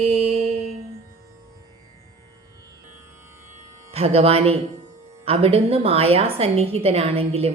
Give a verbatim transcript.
ഭഗവാനെ, അവിടുന്ന് മായാസന്നിഹിതനാണെങ്കിലും